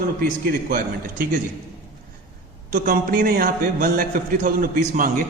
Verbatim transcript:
Rupees की requirement है, ठीक है जी। तो कंपनी ने यहाँ पे one lakh fifty thousand rupees मांगे